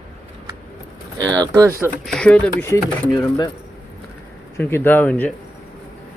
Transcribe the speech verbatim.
Yani arkadaşlar şöyle bir şey düşünüyorum ben. Çünkü daha önce